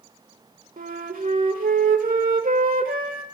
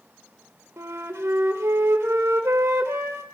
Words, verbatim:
(no speech)